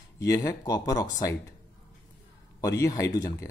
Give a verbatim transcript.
ये है copper oxide और ये हाइड्रोजन गैस।